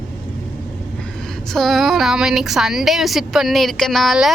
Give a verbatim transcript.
so நாம் இன்றைக்கி Sunday visit பண்ணியிருக்கனால